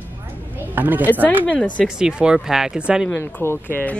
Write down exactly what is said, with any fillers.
I'm gonna get It's some. Not even the sixty-four pack. It's not even Cool Kid.